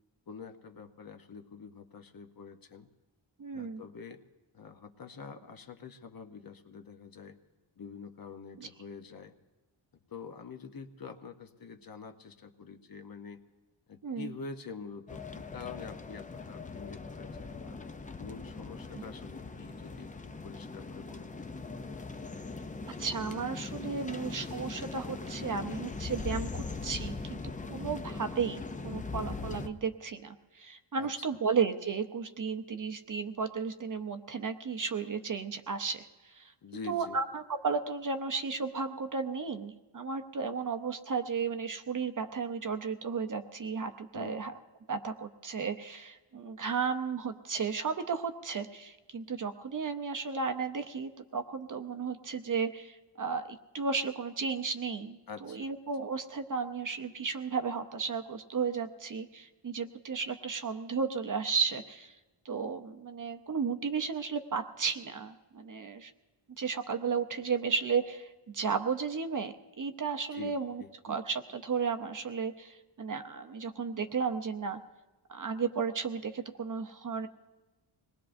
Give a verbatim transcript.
কোনো একটা ব্যাপারে আসলে খুবই হতাশ হয়ে পড়েছেন। আ হুম, তবে আ হতাশা আসাটাই স্বাভাবিক। আসলে দেখা যায় বিভিন্ন কারণে এটা জি। হয়ে যায়। তো আমি যদি একটু আপনার কাছ থেকে জানার চেষ্টা করি যে মানে আ হুম। কি হয়েছে মূলত? কি কারণে আপনি এতটা ভেঙে পড়েছেন বা মূল সমস্যাটা আসলে কি? যদি একটু পরিষ্কার করে বলতেন। আচ্ছা, আমার আসলে মূল সমস্যাটা হচ্ছে আমি হচ্ছে ব্যায়াম করছি কিন্তু কোনোভাবেই কোনো ফলাফল আমি দেখছি না। মানুষ তো আচ্ছা, বলে যে একুশ দিন, ত্রিশ দিন, পঁয়তাল্লিশ দিনের মধ্যে নাকি শরীরে চেঞ্জ আসে। জি, কিন্তু জি। আমার কপালে তো যেন সেই সৌভাগ্যটা নেই। আমার তো এমন অবস্থা যে মানে শরীর ব্যথায় আমি জর্জরিত হয়ে যাচ্ছি। হাঁটুতে হা ব্যথা করছে। উম ঘাম হচ্ছে, সবই তো হচ্ছে। কিন্তু যখনই আমি আসলে আয়নায় দেখি তো তখন তো মনে হচ্ছে যে আ একটু আসলে কোনো চেঞ্জ নেই। তো আচ্ছা, এরকম অবস্থায় তো আমি আসলে ভীষণভাবে হতাশাগ্রস্ত হয়ে যাচ্ছি। নিজের প্রতি আসলে একটা সন্দেহ চলে আসছে। তো মানে কোনো মোটিভেশন আসলে পাচ্ছি না। মানে স যে সকালবেলা উঠে যে আমি আসলে যাবো যে জিমে, এইটা জি, আসলে মনে জি। হচ্ছে কয়েক সপ্তাহ ধরে আমার আসলে মানে আমি যখন দেখলাম যে না, আগে পরে ছবি দেখে তো কোনো ধরনের